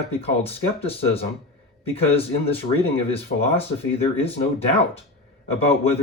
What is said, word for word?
be called skepticism, because in this reading of his philosophy, there is no doubt about whether